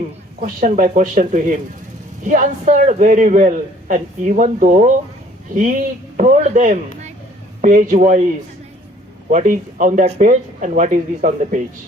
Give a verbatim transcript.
question by question to him. He answered very well, and even though he told them page wise what is on that page and what is this on the page.